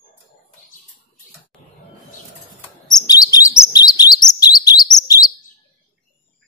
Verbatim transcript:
(no speech)